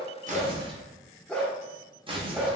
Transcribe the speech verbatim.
(no speech)